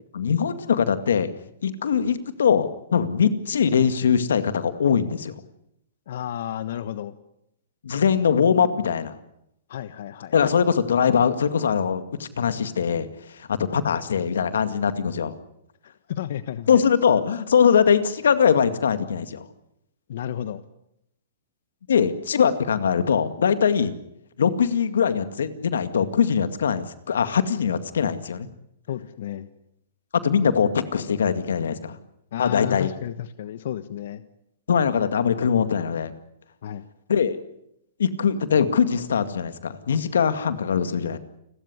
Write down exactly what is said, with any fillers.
日本人の方って、行く行くと、多分みっちり練習したい方が多いんですよ。ああ、なるほど。事前のウォームアップみたいな。はいはいはい。だからそれこそドライバー、それこそあの打ちっぱなしして、あとパターしてみたいな感じになっていくんですよ。はいはいはい。そうすると、そうすると大体いちじかんぐらい前に着かないといけないんですよ。なるほど。で、千葉って考えると、大体ろくじぐらいにはぜ出ないとくじには着かないんです。あ、はちじには着けないんですよね。そうですね。あとみんなこうピックしていかないといけないじゃないですか。まあああ、大確かに体。確かに。そうですね。都内の方ってあんまり車持ってないので。はい。で、行く、例えばくじスタートじゃないですか。にじかんはんかかるとするじゃない。